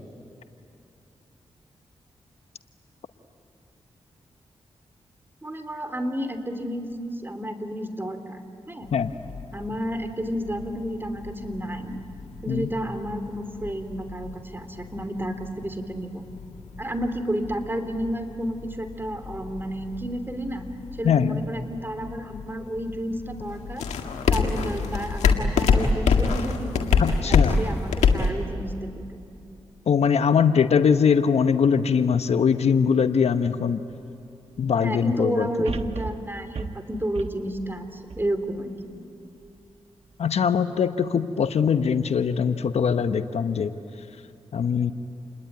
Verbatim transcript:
মনে করো আমি একটা জিনিস আমার একটা জিনিস দরকার, হ্যাঁ হ্যাঁ আমার একটা জিনিস দরকার কিন্তু যেটা আমার কাছে নাই, কিন্তু যেটা আমার কোনো ফ্রেন্ড বা কারো কাছে আছে, এখন আমি তার কাছ থেকে সেটা নিব। আর আমরা কি করি, টাকার বিনিময়ে কোনো কিছু একটা আহ, মানে কিনে ফেলি না? সেরকম হ্যাঁ মনে করো এখন তার আবার আমার ওই ড্রিঙ্কসটা দরকার, তার তার আমি তার কাছে ওই ড্রিঙ্কসটা নিবো কিন্তু আচ্ছা। সে আমাকে তার ওই জিনিসটা দিবে। ও মানে আমার ডেটাবেজে এরকম অনেকগুলো ড্রিম আছে, ওই ড্রিম গুলো দিয়ে আমি এখন হ্যাঁ বার্গেন কিন্তু করবো ওর আর কি। ওই ড্রিঙ্কটা নাই বা কিন্তু ওর ওই জিনিসটা আছে, এরকম আর কি। আচ্ছা, আমার তো একটা খুব পছন্দের ড্রিম ছিল যেটা আমি ছোটবেলায় দেখতাম, যে আমি